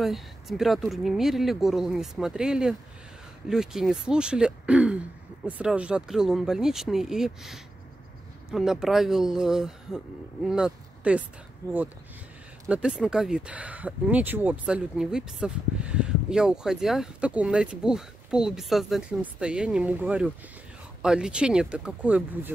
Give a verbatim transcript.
Температуру не мерили, горло не смотрели, легкие не слушали. Сразу же открыл он больничный и направил на тест. Вот. На тест на ковид. Ничего абсолютно не выписав, я, уходя, в таком, знаете, был полубессознательном состоянии, ему говорю, а лечение-то какое будет?